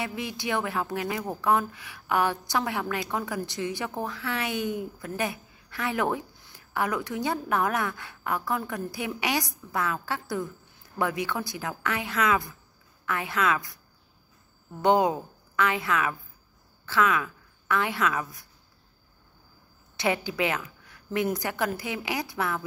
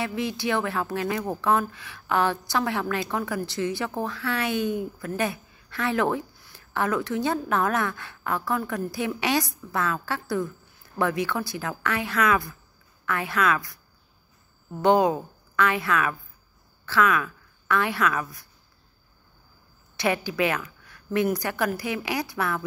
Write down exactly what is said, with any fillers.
video bài học ngày nay của con. À, trong bài học này con cần chú ý cho cô hai vấn đề, hai lỗi. À, lỗi thứ nhất đó là à, con cần thêm s vào các từ, bởi vì con chỉ đọc I have, I have, ball, I have, car, I have, teddy bear. Mình sẽ cần thêm s vào.